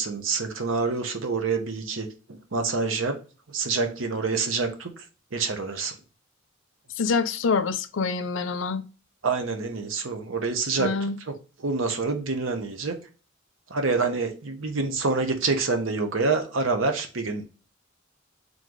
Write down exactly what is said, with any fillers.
Sırtın ağrıyorsa da oraya bir iki masaj yap. Sıcak giyin, oraya sıcak tut. Geçer orası. Sıcak su torbası koyayım ben ona. Aynen, en iyisi o. Orayı sıcak Ha, tut. Ondan sonra dinlen iyice. Araya da hani bir gün sonra gideceksen de yogaya ara ver. Bir gün